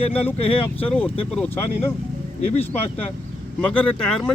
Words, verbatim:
ਇਹਨਾਂ ਨੂੰ ਕਿਸੇ ਅਫਸਰ ਹੋਰ ਤੇ ਭਰੋਸਾ ਨਹੀਂ ਨਾ, ਇਹ ਵੀ ਸਪਸ਼ਟ ਹੈ। ਮਗਰ ਰਿਟਾਇਰਮੈਂਟ